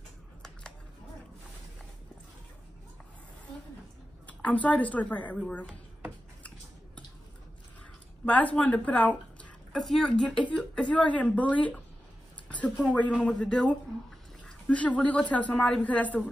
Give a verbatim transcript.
I'm sorry the story probably everywhere, but I just wanted to put out, if you get if you if you are getting bullied to the point where you don't know what to do, you should really go tell somebody, because that's the